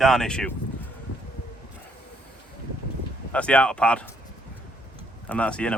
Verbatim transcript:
issue. That's the outer pad, and that's the inner